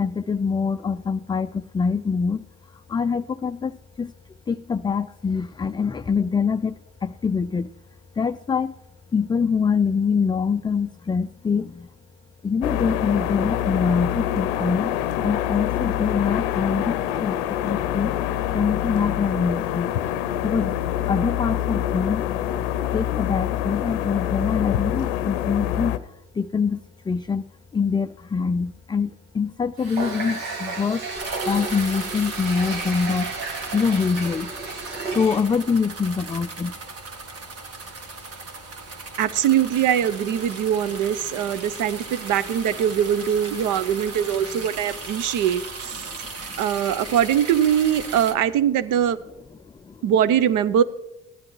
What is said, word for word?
sensitive mode or some fight or flight mode, our hippocampus just take the back seat and, and amygdala get activated. That's why people who are living in long-term stress, they you know their amygdala energy decrease, and also they have more stress because they currently have their energy because other parts of brain take the back seat and amygdala has you know completely taken the situation in their hands, and in such a way we work on emotions more than the you know visuals. So uh, what do you think about this? Absolutely, I agree with you on this. Uh, the scientific backing that you're given to your argument is also what I appreciate. Uh, according to me, uh, I think that the body remembers